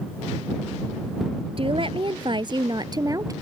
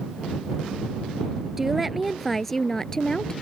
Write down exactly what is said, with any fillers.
Do let me advise you not to mount